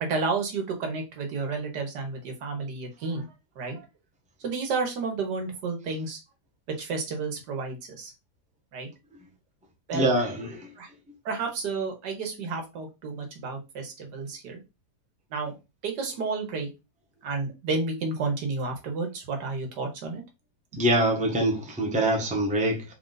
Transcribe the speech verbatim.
It allows you to connect with your relatives and with your family again, right? So these are some of the wonderful things which festivals provides us, right? Well, Yeah, perhaps uh, I guess we have talked too much about festivals here. Now, take a small break and then we can continue afterwards. What are your thoughts on it? yeah, we can we can have some break.